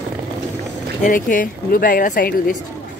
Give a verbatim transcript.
ये देखिए blue बैगरा side tourist